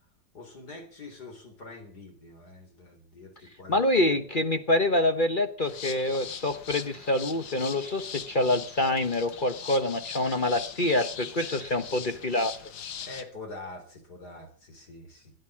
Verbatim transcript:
O su Netflix o su Prime Video, eh, da dirti Ma quale. lui che mi pareva di aver letto che soffre di salute, non lo so se c'ha l'Alzheimer o qualcosa, ma c'ha una malattia, per questo si è un po' defilato. Eh, può darsi, può darsi, sì, sì.